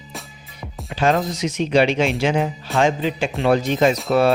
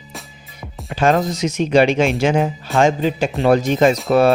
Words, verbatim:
अठारह सौ सीसी गाड़ी का इंजन है, हाइब्रिड टेक्नोलॉजी का इसको